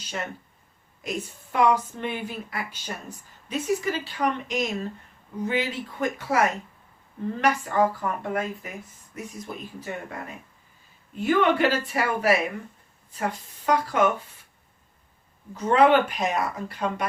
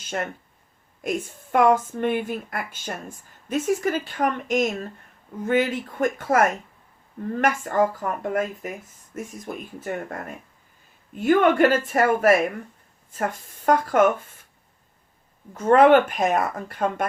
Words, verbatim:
It's fast moving actions. This is going to come in really quickly. Mass oh, I can't believe this. This is what you can do about it. You are going to tell them to fuck off, grow a pair and come back.